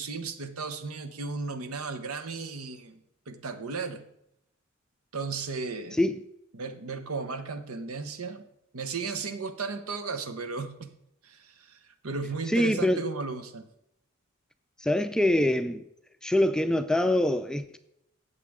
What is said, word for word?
Sims de Estados Unidos, que es un nominado al Grammy espectacular. Entonces, sí. ver, ver cómo marcan tendencia. Me siguen sin gustar en todo caso, pero, pero es muy interesante sí, pero, cómo lo usan. Sabes que yo lo que he notado es